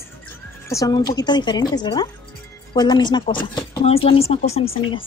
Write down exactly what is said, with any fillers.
que son un poquito diferentes, ¿verdad? ¿O es la misma cosa? No es la misma cosa, mis amigas.